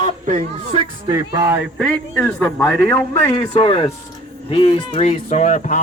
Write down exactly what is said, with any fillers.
Hopping sixty-five feet is the mighty Omehesaurus. These three sauropods